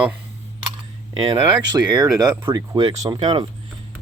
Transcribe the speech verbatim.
and I actually aired it up pretty quick, so I'm kind of